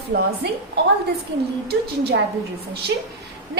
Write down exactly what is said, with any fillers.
flossing. All this can lead to gingival recession.